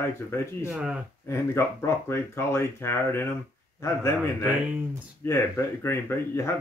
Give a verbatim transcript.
bags of veggies, yeah. and they got broccoli, collie, carrot in them. Have uh, them in there. Beans. Yeah, green beans. You have